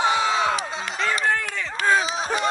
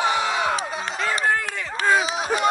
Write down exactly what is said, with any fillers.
He made it!